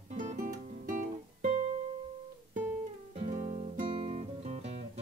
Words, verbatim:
(no speech)